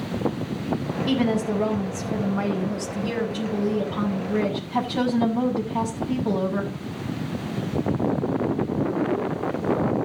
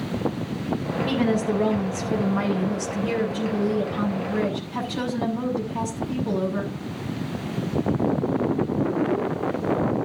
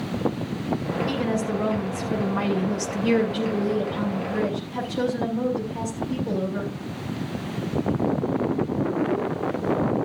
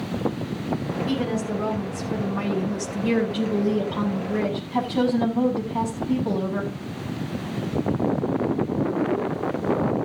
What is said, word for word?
Even as the Romans, for the mighty host, the year of Jubilee upon the bridge, have chosen a mode to pass the people over.